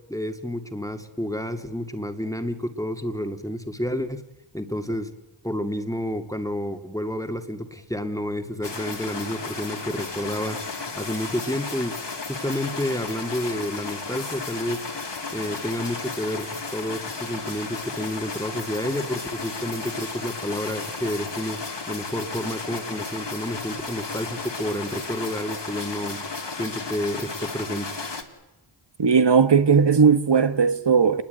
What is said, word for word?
es mucho más fugaz, es mucho más dinámico, todas sus relaciones sociales. Entonces, por lo mismo, cuando vuelvo a verla, siento que ya no es exactamente la misma persona que recordaba hace mucho tiempo. Y justamente hablando de la nostalgia, tal vez eh, tenga mucho que ver todos estos sentimientos que tengo encontrados hacia ella, porque justamente creo que es la palabra que define la mejor forma como me siento, ¿no? Me siento nostálgico por el recuerdo de algo que ya no siento que esté presente. Y no, que, que es muy fuerte esto,